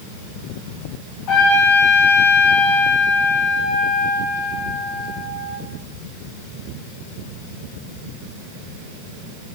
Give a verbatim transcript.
(no speech)